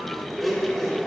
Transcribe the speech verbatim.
(no speech)